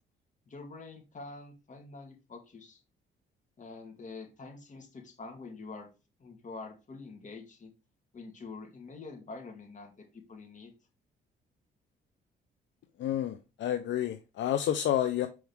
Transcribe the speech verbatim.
Your brain can finally focus, and uh, time seems to expand when you are you are fully engaged in with your immediate environment and the people in it. Mm, I agree. I also saw a young